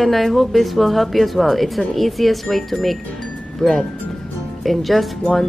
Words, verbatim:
And I hope this will help you as well. It's an easiest way to make bread in just one